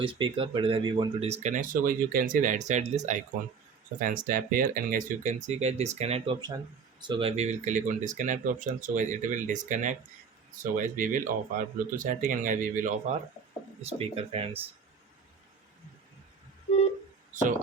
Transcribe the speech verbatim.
speaker, but then we want to disconnect. So guys, you can see right side this icon. So fans tap here, and guys you can see guys disconnect option. So guys we will click on disconnect option. So guys it will disconnect. So guys we will off our Bluetooth setting, and guys we will off our speaker fans. So